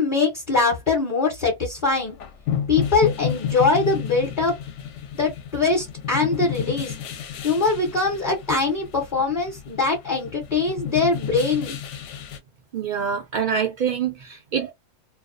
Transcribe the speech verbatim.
makes laughter more satisfying. People enjoy the build up, the twist, and the release. Humor becomes a tiny performance that entertains their brain. Yeah, and I think it